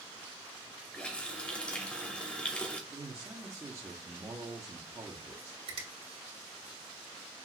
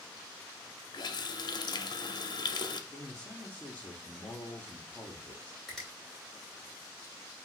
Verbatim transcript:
In the sciences of morals and politics,